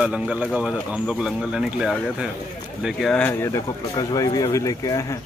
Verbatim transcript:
लंगर लगा हुआ था तो हम लोग लंगर लेने के लिए आ गए थे, लेके आए हैं। ये देखो प्रकाश भाई भी अभी लेके आए हैं।